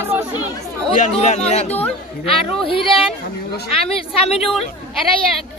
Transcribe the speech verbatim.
হিরেন হিরেন আর হিরেন আমির সামিরুল এরাই